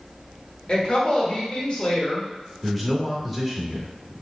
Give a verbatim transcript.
A couple of evenings later, there's no opposition here.